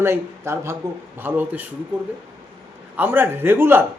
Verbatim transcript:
নাই তার ভাগ্য ভালো হতে শুরু করবে। আমরা রেগুলার